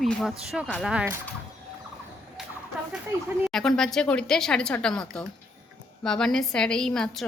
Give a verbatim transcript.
বিভৎস কালার। এখন বাচ্চা করিতে সাড়ে ছটা মতো। বাবানের স্যার এই মাত্র